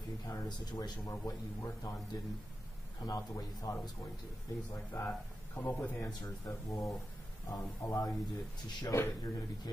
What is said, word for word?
if you encountered a situation where what you worked on didn't come out the way you thought it was going to. Things like that. Come up with answers that will um, allow you to, to show that you're going to be capable